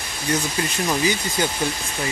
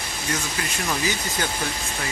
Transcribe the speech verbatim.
где запрещено. Видите, сетка стоит.